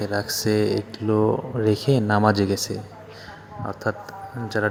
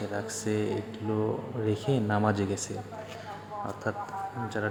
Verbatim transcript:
রাখছে এগুলো রেখে নামাজে গেছে অর্থাৎ যারা